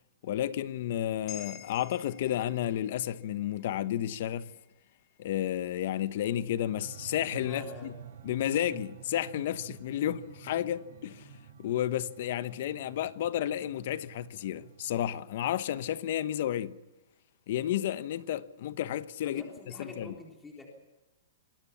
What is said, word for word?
ولكن آه، اعتقد كده انا للاسف من متعددي الشغف. آه، يعني تلاقيني كده مس- ساحل نفسي بمزاجي، ساحل نفسي في مليون حاجه. وبس يعني تلاقيني ب- بقدر الاقي متعتي في حاجات كتيره. الصراحه انا ما اعرفش، انا شايف ان هي ميزه وعيب. هي ميزه ان انت ممكن حاجات كتيره جدا حاجات تستمتع حاجات بيها. ممكن تفيدك.